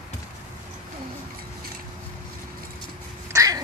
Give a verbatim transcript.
(no speech)